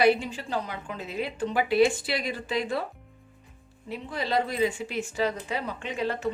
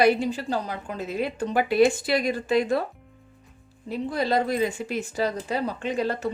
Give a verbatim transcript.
ಐದು ನಿಮಿಷಕ್ಕೆ ನಾವು ಮಾಡ್ಕೊಂಡಿದ್ದೀವಿ. ತುಂಬ ಟೇಸ್ಟಿಯಾಗಿರುತ್ತೆ ಇದು. ನಿಮಗೂ ಎಲ್ಲರಿಗೂ ಈ ರೆಸಿಪಿ ಇಷ್ಟ ಆಗುತ್ತೆ. ಮಕ್ಕಳಿಗೆಲ್ಲ ತುಂಬ